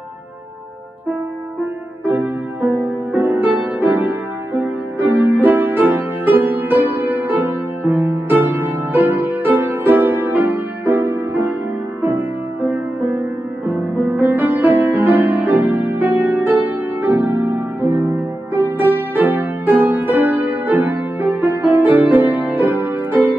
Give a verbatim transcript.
(no speech)